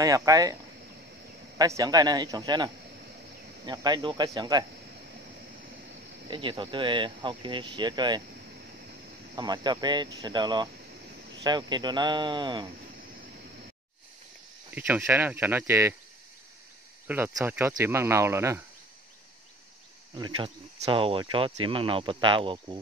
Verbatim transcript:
nhà cái cái xiang cái này ít trồng xe nè nhà cái đu cái xiang cái cái gì thổ tư học cái xía trời không mà cho bé sẽ đầu lo sau khi đó nó ít trồng xe nè cho nó chê cứ là cho chó chỉ mang nào rồi nè là cho cho và chó chỉ mang nào bật tao và cú